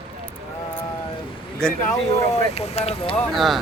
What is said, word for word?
ನಾವು ಕೊಡ್ತಾ ಇರೋದು